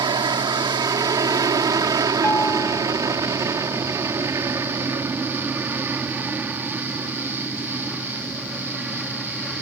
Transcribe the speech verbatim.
(no speech)